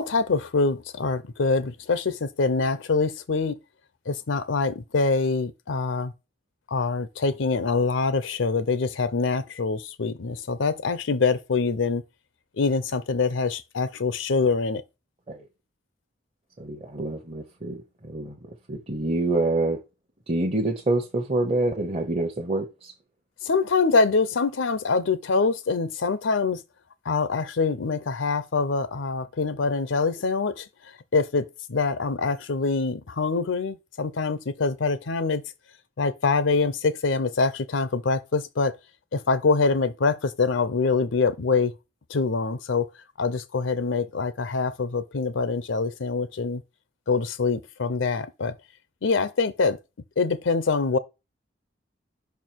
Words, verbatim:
Type of fruits are good, especially since they're naturally sweet. It's not like they uh, are taking in a lot of sugar. They just have natural sweetness. So that's actually better for you than eating something that has actual sugar in it. Right. So yeah, I love my fruit. I love my fruit. Do you uh do you do the toast before bed? And have you noticed that works? Sometimes I do. Sometimes I'll do toast, and sometimes I'll actually make a half of a uh, peanut butter and jelly sandwich if it's that I'm actually hungry. Sometimes because by the time it's like five a m, six a m, it's actually time for breakfast. But if I go ahead and make breakfast, then I'll really be up way too long. So I'll just go ahead and make like a half of a peanut butter and jelly sandwich and go to sleep from that. But yeah, I think that it depends on what